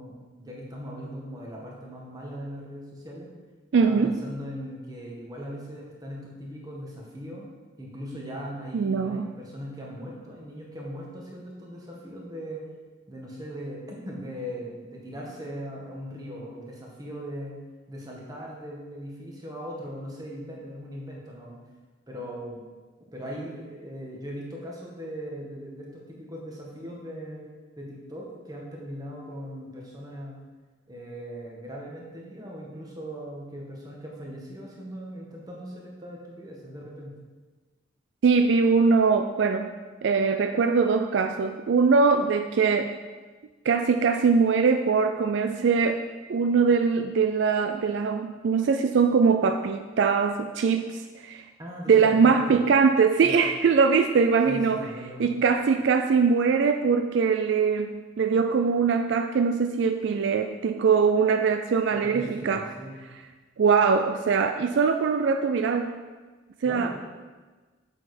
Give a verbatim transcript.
ya que estamos hablando como de la parte más mala de las redes sociales, estaba Ujú. pensando en que igual a veces están estos típicos desafíos, que incluso ya han- hay, hay No. personas que han muerto, hay niños que han muerto haciendo estos desafíos de, de no sé, de, de, de tirarse a, a un río, o el desafío de, de saltar de un edificio a otro, no sé, inven- es un invento, ¿no? Pero, pero hay, eh, yo he visto casos de, de, de estos típicos desafíos de, de TikTok que han terminado con personas eh, gravemente heridas o incluso que personas que han fallecido haciendo, intentando hacer estas estupideces de repente. Sí, vi uno, bueno, eh, recuerdo dos casos. Uno de que casi, casi muere por comerse uno del, de la, de las, no sé si son como papitas, chips, Ah, de de esos las más picantes. picantes. Sí, Sí, lo viste, sí, sí, imagino. también lo vi. Y casi, casi muere porque le, le dio como un ataque, no sé si epiléptico o una reacción Brígido, alérgica. sí. Wow, o sea, y solo por un reto viral. O Claro, sea,